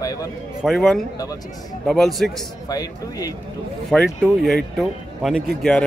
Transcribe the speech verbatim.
five one five one six six six five two eight two five two eight two పనికి guarantee.